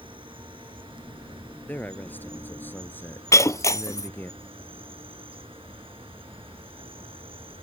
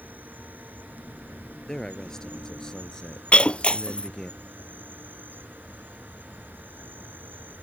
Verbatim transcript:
There I rested until sunset, and then began